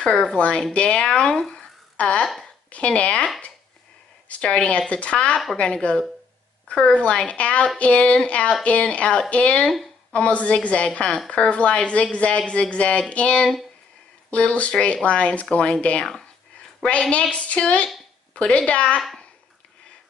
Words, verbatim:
curve line down, up, connect. Starting at the top, we're going to go curve line out, in, out, in, out, in. Almost zigzag, huh? Curve line, zigzag, zigzag, in. Little straight lines going down. Right next to it, put a dot.